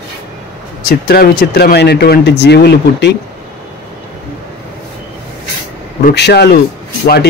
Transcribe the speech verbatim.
చిత్ర విచిత్రమైనటువంటి జీవులు పుట్టి వృక్షాలు వాటి